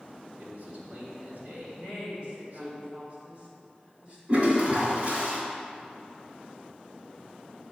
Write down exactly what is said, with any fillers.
It was as clean as day. Hey, so